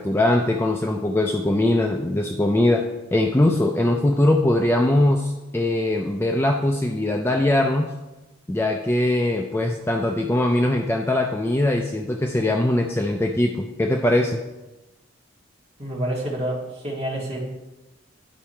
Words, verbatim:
restaurante, conocer un poco de su comida, de su comida, e incluso en un futuro podríamos eh, ver la posibilidad de aliarnos, ya que pues tanto a ti como a mí nos encanta la comida y siento que seríamos un excelente equipo. ¿Qué te parece? Me parece pero genial ese,